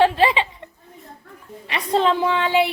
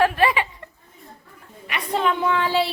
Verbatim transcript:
আসসালামু আলাইকুম।